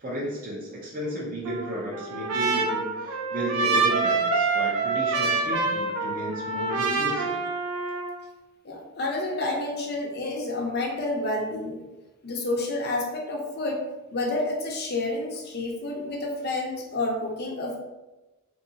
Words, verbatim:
For instance, expensive vegan products may cater to wealthier demographics, while traditional street food remains more inclusive. Yeah. Another dimension is uh, mental well being. The social aspect of food, whether it's a sharing street food with a friends or cooking a